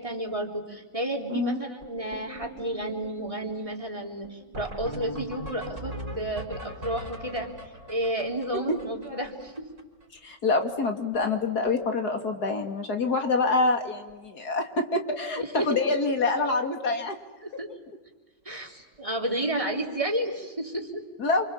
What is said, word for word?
تانية برضه، اللي هي تجيب إمم. مثلًا حد يغني، مغني مثلًا، رقاصة بس يجيبوا رقصات في الأفراح وكده، آآ إيه النظام في الموضوع ده؟ لأ بُصّي أنا ضد أنا ضد أوي حوار الرقصات ده، يعني مش هاجيب واحدة بقى يعني تاخد هي الليلة، أنا العروسة يعني. آه بتغيري على العريس يعني؟ لأ